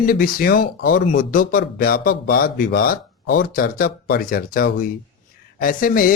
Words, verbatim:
विभिन्न विषयों और मुद्दों पर व्यापक वाद विवाद और चर्चा परिचर्चा हुई। ऐसे में एक